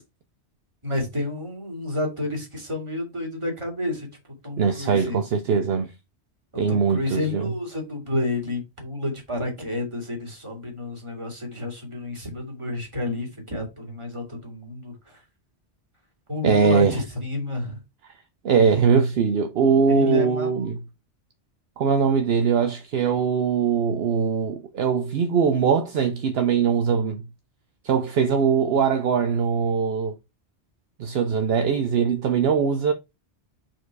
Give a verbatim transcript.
Mas tem um- uns atores que são meio doidos da cabeça, tipo o Tom Nessa aí, com Cruise. certeza. O Tem Tom Cruise, muitos, ele não viu? usa dublê, ele pula de paraquedas, ele sobe nos negócios, ele já subiu em cima do Burj Khalifa, que é a torre mais alta do mundo, pulou lá de É, cima. é, meu filho. Ele é O. maluco. Como é o nome dele? Eu acho que é o. o- é o Viggo Mortensen, que também não usa. Que é o que fez o, o Aragorn no. Do Senhor dos Anéis. Ele também não usa.